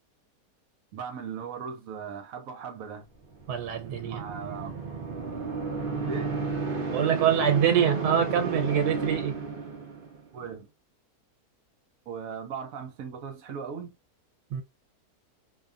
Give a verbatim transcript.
بعمل اللي هو الرز آه، حبة وحبة ده. ولع الدنيا. مع ايه؟ بقول لك ولع الدنيا، اه كمل جريت ريقي. و... وبعرف اعمل صينية بطاطس حلوة قوي.